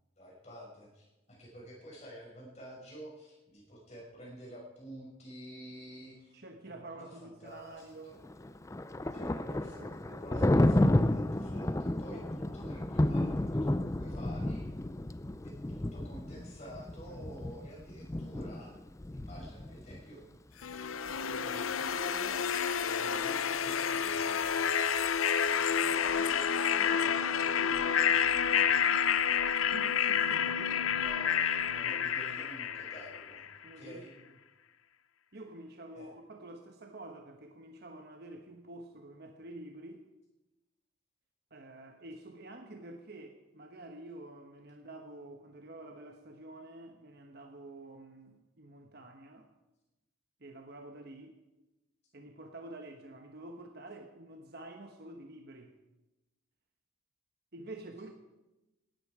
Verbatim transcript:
d'iPad, anche perché poi sai, hai il vantaggio di poter prendere appunti. Cerchi la parola sul dizionario. Poi tutto i vari, è tutto condensato e addirittura immagino per esempio. Io cominciavo, ho fatto la stessa cosa perché cominciavo a non avere più posto dove mettere i libri eh, e, so- e anche perché magari io me ne andavo, quando arrivava la bella stagione, me ne andavo mh, in montagna e lavoravo da lì e mi portavo da leggere, ma mi dovevo portare uno zaino solo di libri. Invece voi